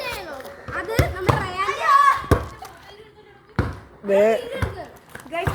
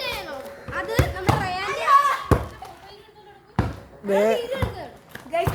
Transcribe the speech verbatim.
അത് നമ്മുടെ